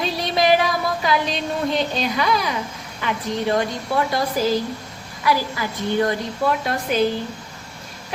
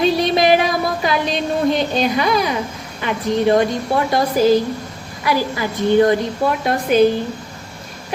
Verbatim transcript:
କହିଲି ମ୍ୟାଡ଼ାମ କାଲି ନୁହେଁ ଏହା ଆଜିର ରିପୋର୍ଟ ସେଇ ଆରେ ଆଜିର ରିପୋର୍ଟ ସେଇ